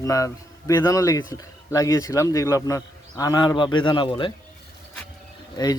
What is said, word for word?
আপনার বেদানা লেগেছিল লাগিয়েছিলাম, যেগুলো আপনার আনার বা বেদানা বলে। এই